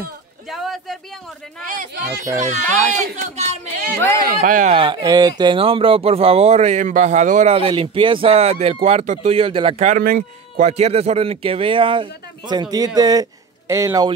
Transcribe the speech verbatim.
Ya voy a ser bien ordenado. Okay. Eso, Carmen. Vaya, eh, te nombro, por favor, embajadora de limpieza del cuarto tuyo, el de la Carmen. Cualquier desorden que vea, sentite en la obligación.